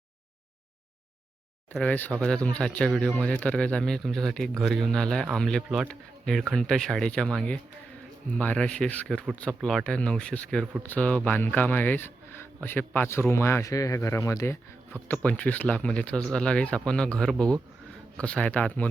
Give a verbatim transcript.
तर गाईस स्वागत आहे तुमचं आजच्या व्हिडिओमध्ये। तर गाईस आम्ही तुमच्यासाठी एक घर घेऊन आला आहे आमले प्लॉट निळकंठ शाळेच्या मागे। बाराशे स्क्वेअर फूटचा प्लॉट आहे, नऊशे स्क्वेअर फूटचं बांधकाम आहे गाईस। असे पाच रूम आहे असे ह्या घरामध्ये, फक्त पंचवीस लाखमध्ये। तर चला गाईस आपण घर बघू कसं आहे तर आतमध्ये।